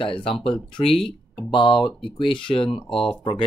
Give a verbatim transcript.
Example three about equation of progression.